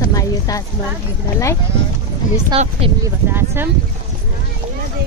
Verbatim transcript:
वास्तवमा यो ताजमहल हेर्नलाई हामी सब फ्यामिली भएर आछौँ।